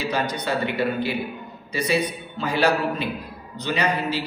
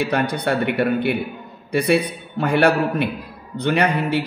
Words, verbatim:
गीतांचे सादरीकरण केले। तसेच महिला ग्रुपने जुन्या हिंदी